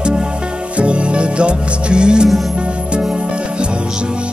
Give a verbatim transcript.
from the dark to the houses.